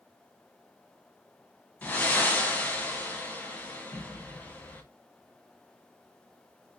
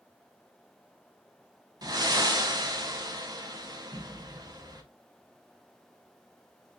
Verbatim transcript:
(no speech)